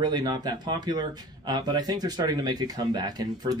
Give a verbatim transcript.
really not that popular, uh, but I think they're starting to make a comeback. And for